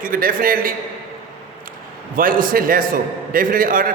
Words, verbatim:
क्योंकि definitely Y उससे less हो, डेफिनेटली ऑर्डर